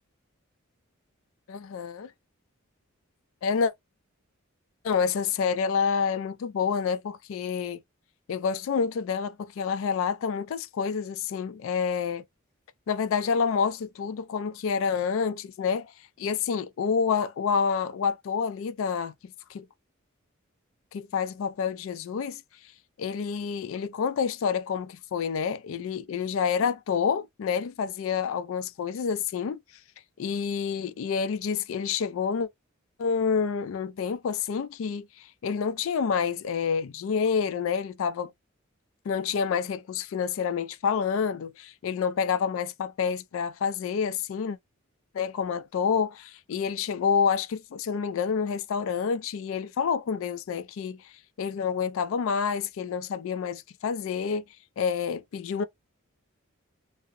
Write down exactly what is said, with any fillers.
Aham. É, não, não, essa série ela é muito boa, né? Porque eu gosto muito dela porque ela relata muitas coisas assim. É, na verdade, ela mostra tudo como que era antes, né? E assim, o, a- o, a- o ator ali da, que, que que faz o papel de Jesus, ele, ele conta a história como que foi, né? Ele, ele já era ator, né? Ele fazia algumas coisas assim, e, e ele disse que ele chegou no, num, num tempo assim que ele não tinha mais é, dinheiro, né? Ele estava não tinha mais recurso financeiramente falando, ele não pegava mais papéis para fazer assim, né, como ator, e ele chegou, acho que, foi, se eu não me engano, no restaurante, e ele falou com Deus, né, que ele não aguentava mais, que ele não sabia mais o que fazer, é, pediu